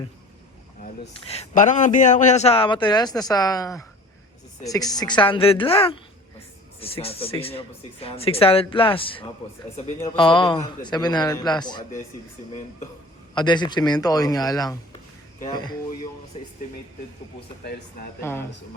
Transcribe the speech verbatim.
Halos. Parang ang binigyan ko siya sa materials na sa six hundred lang. six hundred plus. Opo, sabihin niyo na po oh, seven hundred plus. Adhesive cemento. Adhesive cemento, o yun nga lang. Kaya po yung sa estimated po po sa tiles natin, oh.